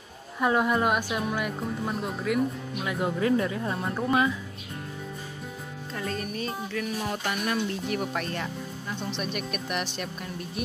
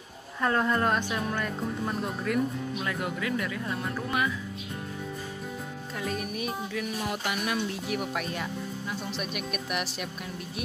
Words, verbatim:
Halo halo assalamualaikum teman Go Green. Mulai Go Green dari halaman rumah. Kali ini Green mau tanam biji pepaya. Langsung saja kita siapkan biji.